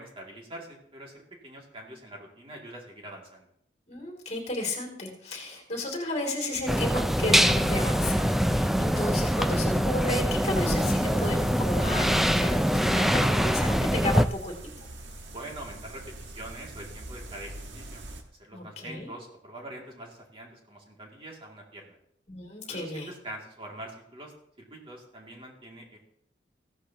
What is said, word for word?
estabilizarse, pero hacer pequeños cambios en la rutina ayuda a seguir avanzando. Mm, qué interesante. Nosotros a veces sí sentimos que dejamos de avanzar. Entonces, cuando se ocurre, ¿qué cambios sencillos podemos adoptar para que tengamos poco tiempo? Bueno, aumentar repeticiones o el tiempo de cada ejercicio, hacerlos más Ok. lentos o probar variantes más desafiantes como sentadillas a una pierna. Mm, qué Reducir bien. descansos o armar círculos, circuitos también mantiene